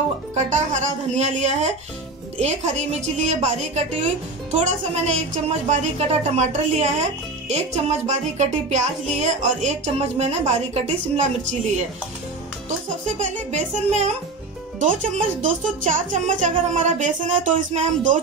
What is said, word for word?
कटा हरा धनिया लिया है, एक हरी मिर्ची ली है बारीक कटी हुई, थोड़ा सा मैंने एक चम्मच बारीक कटा टमाटर लिया है, एक चम्मच बारीक कटी प्याज ली है और एक चम्मच मैंने बारीक कटी शिमला मिर्ची ली है। तो सबसे पहले बेसन में हम दो चम्मच, दोस्तों चार चम्मच अगर हमारा बेसन है तो इसमें हम दो